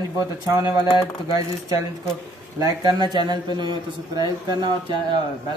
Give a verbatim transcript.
बहुत अच्छा होने वाला है। तो गाइस इस चैलेंज को लाइक करना, चैनल पे नहीं हो तो सब्सक्राइब करना और